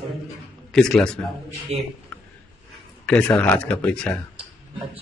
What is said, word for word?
किस क्लास में? कैसा आज का परीक्षा?